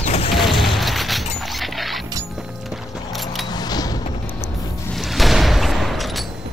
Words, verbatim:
(no speech)